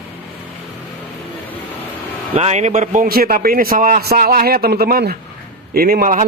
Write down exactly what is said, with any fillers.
Nah, ini berfungsi, tapi ini salah salah ya teman-teman. Ini malahan